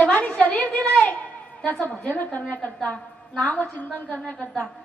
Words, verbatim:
देवाने शरीर दिलंय त्याचं भजन करण्याकरता, नामचिंतन करण्याकरता